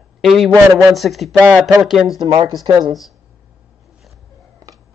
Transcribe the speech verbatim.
eighty-one of one sixty-five, Pelicans, DeMarcus Cousins.